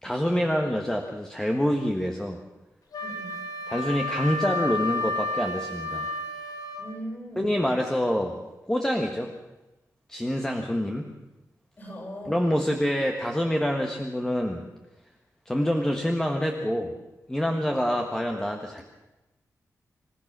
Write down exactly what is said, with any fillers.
다솜이라는 여자 앞에서 잘 보이기 위해서 단순히 강자를 놓는 것밖에 안 됐습니다. 흔히 말해서 포장이죠. 진상 손님. 그런 모습에 다솜이라는 친구는 점점 더 실망을 했고, 이 남자가 과연 나한테 잘